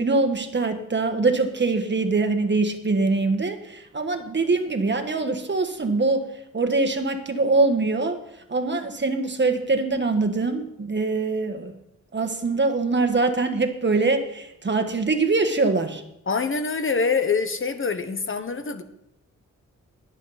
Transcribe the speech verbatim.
Ünlü olmuştu hatta. O da çok keyifliydi. Hani değişik bir deneyimdi. Ama dediğim gibi ya ne olursa olsun bu orada yaşamak gibi olmuyor. Ama senin bu söylediklerinden anladığım e, aslında onlar zaten hep böyle tatilde gibi yaşıyorlar. Aynen öyle ve e, şey böyle insanları da